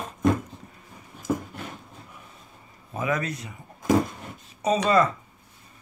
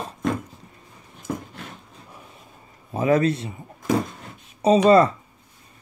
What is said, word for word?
Voilà, bis. On va